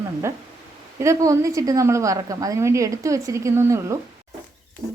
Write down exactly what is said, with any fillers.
ുന്നുണ്ട്. ഇതൊക്കെ ഒന്നിച്ചിട്ട് നമ്മൾ വറക്കും. അതിനുവേണ്ടി എടുത്തു വെച്ചിരിക്കുന്നേ ഉള്ളൂ.